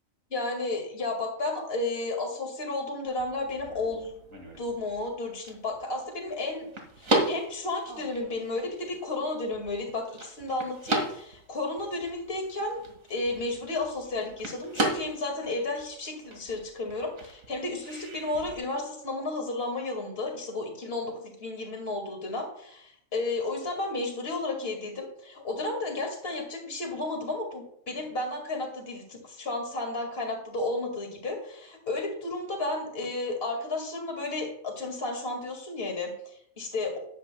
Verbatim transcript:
Yani ya bak ben e, asosyal olduğum dönemler benim Evet. oldu mu? Dur şimdi bak aslında benim en hem şu anki dönemim benim öyle bir de bir korona dönemim öyleydi. Bak ikisini de anlatayım. Korona dönemindeyken e, mecburi asosyallik yaşadım. Çünkü hem zaten evden hiçbir şekilde dışarı çıkamıyorum. Hem de üst üstlük benim olarak üniversite sınavına hazırlanma yılımdı. İşte bu iki bin on dokuz iki bin yirminin olduğu dönem. Ee, o yüzden ben mecburi olarak evdeydim. O dönemde gerçekten yapacak bir şey bulamadım ama bu benim benden kaynaklı değildi. Tıpkı şu an senden kaynaklı da olmadığı gibi. Öyle bir durumda ben e, arkadaşlarımla böyle atıyorum sen şu an diyorsun ya hani işte